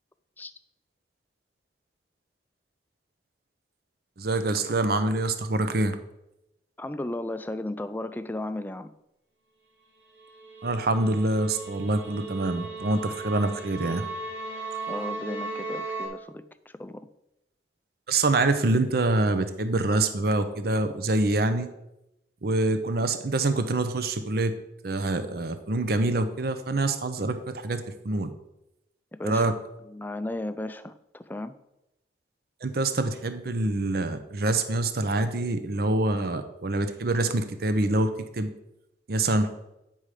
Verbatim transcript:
ازيك يا اسلام؟ عامل ايه يا اسطى؟ اخبارك ايه؟ الحمد لله. الله يا ساجد، انت اخبارك ايه كده وعامل ايه يا عم؟ انا الحمد لله يا اسطى، والله كله تمام. طالما انت بخير انا بخير يعني. يا رب دايما كده بخير يا صديقي ان شاء الله. اصلا انا عارف ان انت بتحب الرسم بقى وكده وزي يعني. وكنا أصلا انت اصلا كنت ناوي تخش كليه آه، آه، فنون جميله وكده، فانا اصلا عايز اسالك شويه حاجات في الفنون. يا ايه باشا، رايك؟ عينيا يا باشا، انت فاهم. انت يا اسطى بتحب ال- الرسم يا اسطى العادي اللي هو، ولا بتحب الرسم الكتابي اللي هو بتكتب مثلا